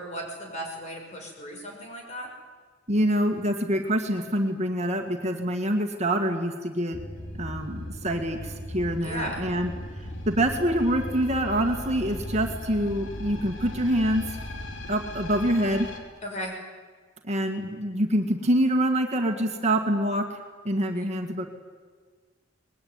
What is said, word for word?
what's the best way to push through something like that? You know, that's a great question. It's funny you bring that up because my youngest daughter used to get um, side aches here and there. Yeah. And the best way to work through that, honestly, is just to, you can put your hands up above your head. Okay. And you can continue to run like that or just stop and walk and have your hands above